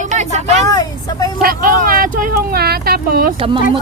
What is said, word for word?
Sabay, sabay mo. Oo nga, Choy Hong nga. Tapos,